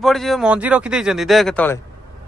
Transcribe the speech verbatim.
पड़ी मंजी रखी देख तले